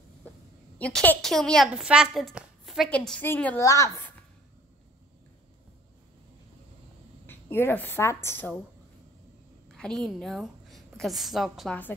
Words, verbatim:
You can't kill me. I'm the fastest freaking thing alive. You're the fat soul. How do you know? Because it's all classic.